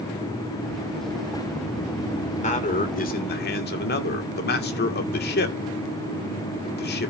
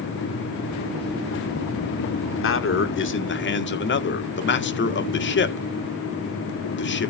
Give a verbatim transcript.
matter is in the hands of another, the master of the ship. The ship